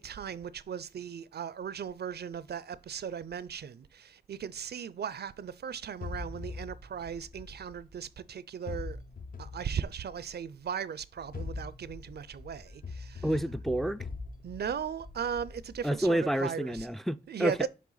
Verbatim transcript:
time, which was the uh, original version of that episode I mentioned, you can see what happened the first time around when the Enterprise encountered this particular, uh, I sh shall I say, virus problem without giving too much away. Oh, is it the Borg? No, um, it's a different. That's the only virus, virus thing I know. Yeah, okay. th